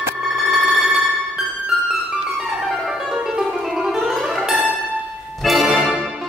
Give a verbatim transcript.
(no speech)